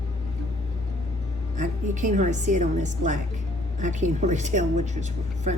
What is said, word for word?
I, you can't hardly see it on this black. I can't really tell which was front